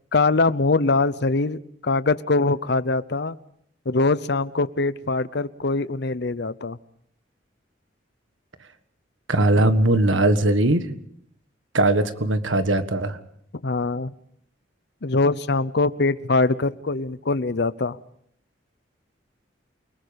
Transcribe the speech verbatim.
काला मुंह लाल शरीर, कागज को वो खा जाता, रोज शाम को पेट फाड़कर कोई उन्हें ले जाता। काला मुंह लाल शरीर, कागज को मैं खा जाता। हाँ, रोज शाम को पेट फाड़कर कोई उनको ले जाता।